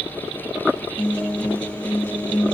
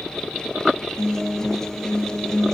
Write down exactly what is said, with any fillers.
(no speech)